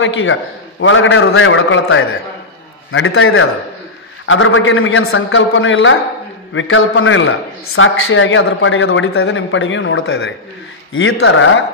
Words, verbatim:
ಈಗ ಒಳಗಡೆ ಹೃದಯ ಹೊಡ್ಕೊಳ್ತಾ ಇದೆ, ನಡೀತಾ ಇದೆ. ಅದು ಅದ್ರ ಬಗ್ಗೆ ನಿಮಗೇನು ಸಂಕಲ್ಪನೂ ಇಲ್ಲ, ವಿಕಲ್ಪನೂ ಇಲ್ಲ, ಸಾಕ್ಷಿಯಾಗಿ ಅದ್ರ ಪಾಡಿಗೆ ಅದು ಹೊಡಿತಾ ಇದೆ, ನಿಮ್ಮ ಪಾಡಿಗೆ ನೀವು ನೋಡ್ತಾ ಇದ್ರಿ. ಈ ಥರ